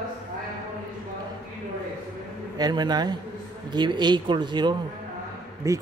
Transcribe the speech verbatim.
n minus nine give a equal to zero.